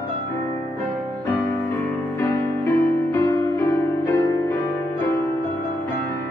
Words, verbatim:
(no speech)